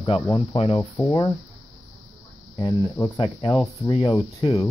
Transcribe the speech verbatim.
Got one point oh four, and it looks like L three oh two.